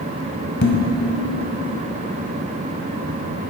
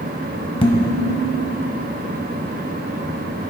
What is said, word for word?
(no speech)